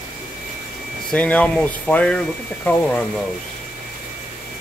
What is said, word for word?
Saint Elmo's Fire. Look at the color on those.